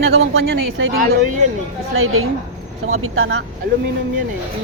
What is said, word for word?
Nagawang kwan yan eh, sliding. Alloy yan eh. Sliding sa mga bintana. Aluminum yan eh.